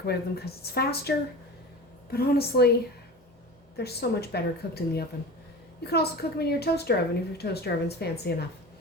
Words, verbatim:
microwave them because it's faster. But honestly, they're so much better cooked in the oven. You can also cook them in your toaster oven if your toaster oven's fancy enough.